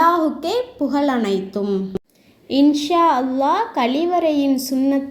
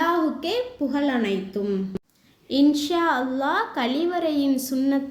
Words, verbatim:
அல்லாஹுக்கே புகழ் அனைத்தும். இன்ஷா அல்லாஹ் கழிவறையின் சுன்னத்